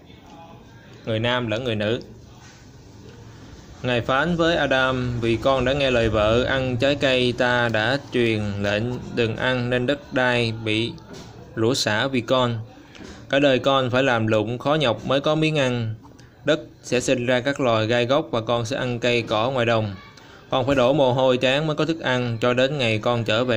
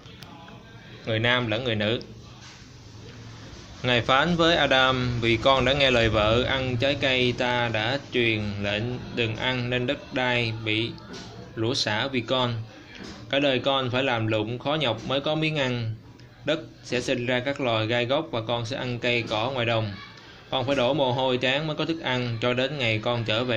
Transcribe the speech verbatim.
người nam lẫn người nữ. Ngài phán với Adam: vì con đã nghe lời vợ, ăn trái cây ta đã truyền lệnh đừng ăn, nên đất đai bị lủa xả vì con. Cả đời con phải làm lụng khó nhọc mới có miếng ăn. Đất sẽ sinh ra các loài gai góc và con sẽ ăn cây cỏ ngoài đồng. Con phải đổ mồ hôi trán mới có thức ăn cho đến ngày con trở về